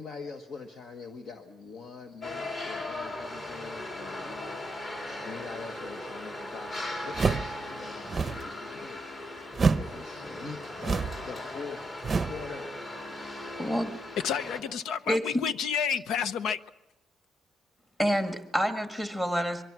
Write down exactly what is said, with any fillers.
Anybody else want to chime in? We got one minute. Anybody else want to chime in about the fourth quarter? Well, excited I get to start my week with G A. Pass the mic. And I know Tricia will let us